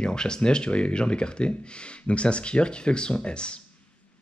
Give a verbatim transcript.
Et en chasse-neige, tu vois, il a les jambes écartées. Donc c'est un skieur qui fait le son S.